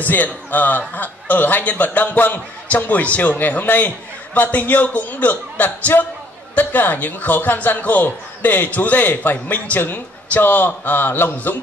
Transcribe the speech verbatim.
diện uh, ở hai nhân vật đăng quang trong buổi chiều ngày hôm nay. Và tình yêu cũng được đặt trước tất cả những khó khăn gian khổ để chú rể phải minh chứng cho uh, lòng dũng